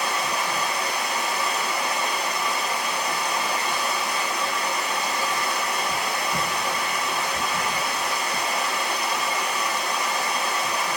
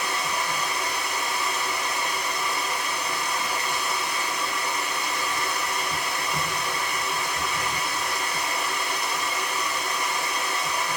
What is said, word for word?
(no speech)